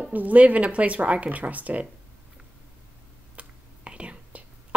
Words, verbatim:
live in a place where I can trust it. I don't.